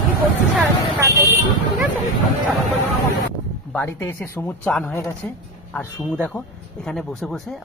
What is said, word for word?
বাড়িতে এসে সুমুর চান হয়ে গেছে, আর সুমু দেখো এখানে বসে বসে